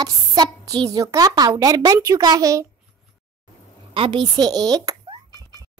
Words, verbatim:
अब सब चीज़ों का पाउडर बन चुका है। अब इसे एक